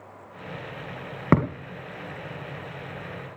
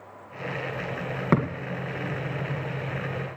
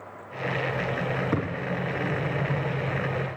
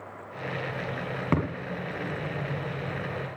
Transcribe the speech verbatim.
(no speech)